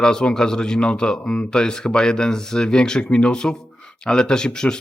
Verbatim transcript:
Teraz łąka z rodziną to, to jest chyba jeden z większych minusów, ale też i przy